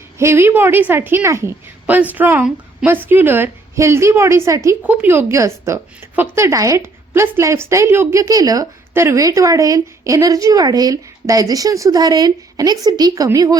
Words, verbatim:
Heavy बॉडीसाठी नाही, पण स्ट्रॉंग, मस्क्युलर, हेल्दी बॉडीसाठी खूप योग्य असतं. फक्त डाएट प्लस लाईफस्टाईल योग्य केलं तर वेट वाढेल, एनर्जी वाढेल, डायजेशन सुधारेल, ॲनेक्झिटी कमी होईल.